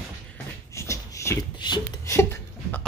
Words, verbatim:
Shit, shit, shit.